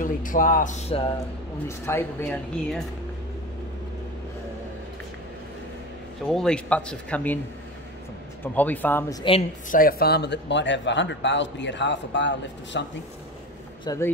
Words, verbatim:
Really class uh, on this table down here. Uh, so all these butts have come in from, from hobby farmers, and say a farmer that might have a hundred bales but he had half a bale left of something. So these